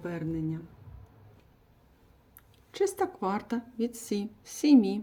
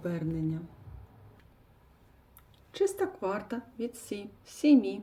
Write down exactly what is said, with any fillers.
повернення. Чиста кварта від сі, сі мі.